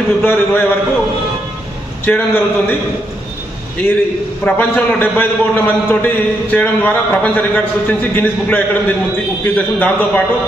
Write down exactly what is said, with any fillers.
ఫిబ్రవరి ఇరవై వరకు చేయడం జరుగుతుంది. ఇది ప్రపంచంలో డెబ్బై ఐదు కోట్ల మందితోటి చేయడం ద్వారా ప్రపంచ రికార్డు సృష్టించి గిన్నిస్ బుక్లో ఎక్కడం దీని ముఖ్య ఉద్దేశం. దాంతోపాటు